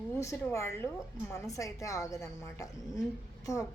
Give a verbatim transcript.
చూసిన వాళ్ళు మనసు అయితే ఆగదనమాట. అంత